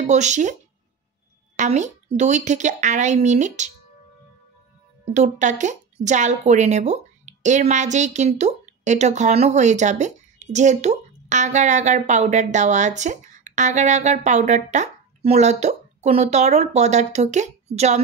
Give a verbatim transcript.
বসিয়ে আমি দুই থেকে আড়াই মিনিট দুধটাকে জাল করে নেব। এর মাঝেই কিন্তু এটা ঘন হয়ে যাবে, যেহেতু আগার আগার পাউডার দেওয়া আছে। আগার আগার পাউডারটা মূলত কোনো তরল পদার্থকে জম